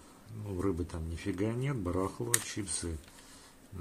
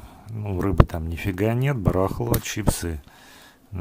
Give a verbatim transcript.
Ну, рыбы там нифига нет, барахло, чипсы